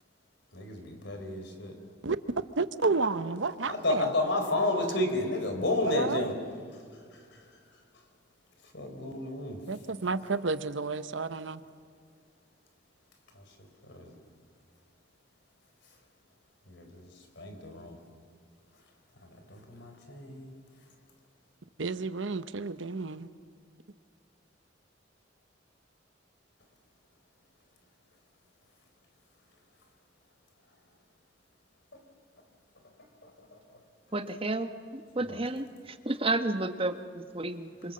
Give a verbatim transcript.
Niggas be petty as shit. That's so long. What happened? I thought, I thought my phone was tweaking. Nigga, boom that jump. Fuck, boom the room. That's just my privilege is away, so I don't know. That shit crazy. Nigga just spanked the room. I got to put my chain. Busy room, too, damn. What the hell? What the hell? I just looked up this week. This